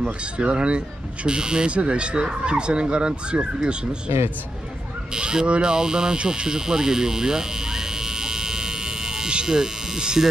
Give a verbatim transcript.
almak istiyorlar. Hani çocuk neyse de işte kimsenin garantisi yok biliyorsunuz. Evet. İşte öyle aldanan çok çocuklar geliyor buraya. İşte sile